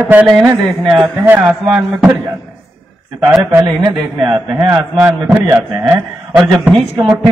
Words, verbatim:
पहले इन्हें देखने आते हैं, आसमान में फिर जाते हैं। सितारे पहले इन्हें देखने आते हैं, आसमान में फिर जाते हैं। और जब भींच के मुट्ठी